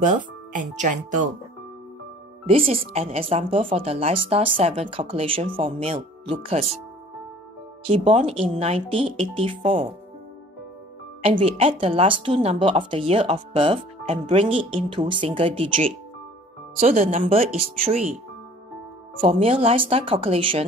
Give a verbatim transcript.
buff and gentle. This is an example for the Lifestyle seven calculation for male, Lucas. He born in nineteen eighty-four. And we add the last two numbers of the year of birth and bring it into single digit. So the number is three. For male lifestyle calculation,